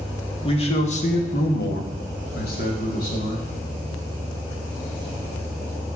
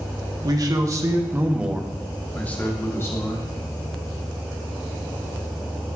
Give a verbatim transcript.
We shall see it no more, I said with a sigh.